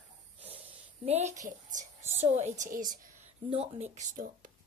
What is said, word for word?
Make it so it is not mixed up.